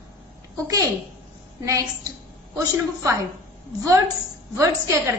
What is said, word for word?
okay next question number five, words words क्या करते